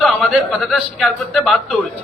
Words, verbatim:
আমাদের কথাটা স্বীকার করতে বাধ্য হয়েছে।